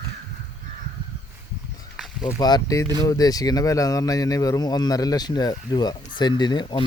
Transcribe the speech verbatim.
അപ്പോൾ പാർട്ടി ഇതിന് ഉദ്ദേശിക്കുന്ന വില എന്ന് പറഞ്ഞു കഴിഞ്ഞാൽ വെറും ഒന്നര ലക്ഷം രൂപ സെൻറ്റിന്